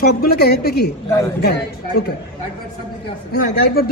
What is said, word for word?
সবগুলোকে একটা কি গাইড। ওকে হ্যাঁ গাইড